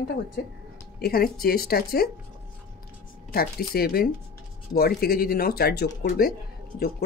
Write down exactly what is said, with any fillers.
এটা হচ্ছে এখানে চেস্ট আছে থার্টি সেভেন, বডি থেকে যদি নাও চার যোগ করবে, যোগ